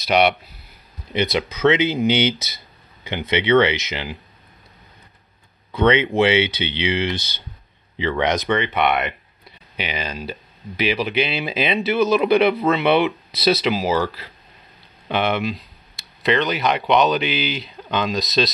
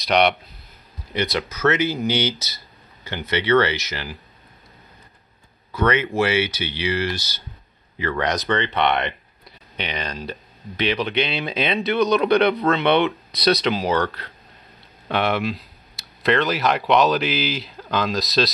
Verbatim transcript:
top. It's a pretty neat configuration. Great way to use your Raspberry Pi and be able to game and do a little bit of remote system work. Um, fairly high quality on the system.